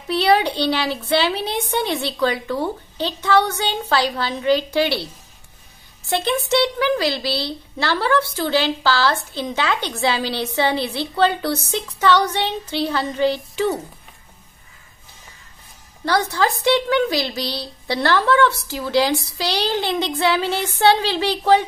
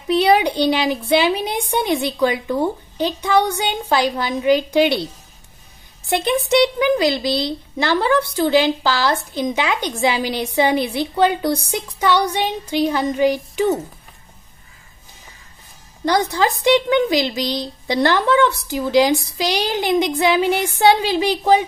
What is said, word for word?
appeared in an examination is equal to eight thousand five hundred thirty. Second statement will be number of students passed in that examination is equal to six thousand three hundred two. Now the third statement will be the number of students failed in the examination will be equal